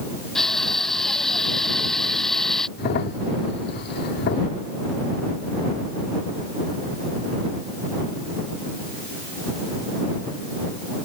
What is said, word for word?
(no speech)